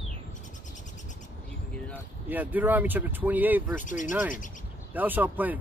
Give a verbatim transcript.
You can get it out. Yeah, Deuteronomy chapter twenty-eight, verse thirty-nine. Thou shalt plant